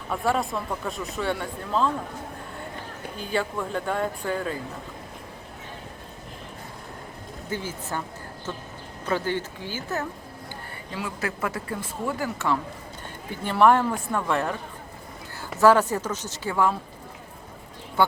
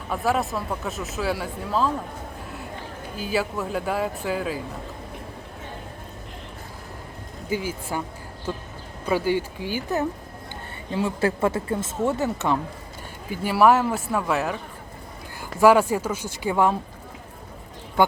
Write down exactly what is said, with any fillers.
А зараз вам покажу, що я назнімала і як виглядає цей ринок. Дивіться, тут продають квіти, і ми по таким сходинкам піднімаємось наверх. Зараз я трошечки вам